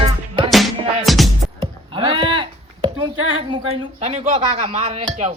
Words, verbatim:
હવે તું ક્યાં હાક મુકાઈનું તમે કહો કાકા મારે નથી કેવું